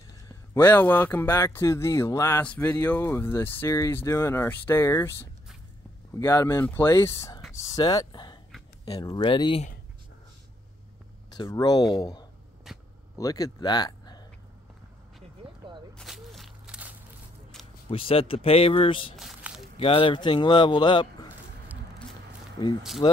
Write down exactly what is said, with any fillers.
Well, welcome back to the last video of the series doing our stairs. We got them in place, set, and ready to roll. Look at that. We set the pavers, got everything leveled up. We